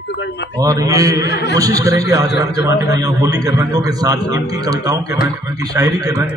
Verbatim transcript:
और ये कोशिश करेंगे आज रंग जमाने का यहाँ होली के रंगों के साथ इनकी कविताओं के रंग, इनकी शायरी के रंग